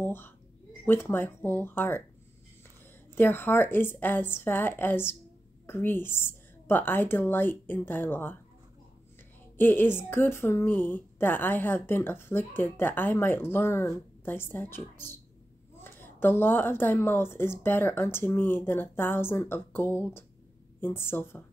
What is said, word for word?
with my whole heart. Their heart is as fat as grease, but I delight in thy law. It is good for me that I have been afflicted, that I might learn thy statutes. The law of thy mouth is better unto me than a thousand of gold and silver.